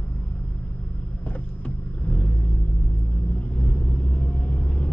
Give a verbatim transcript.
(no speech)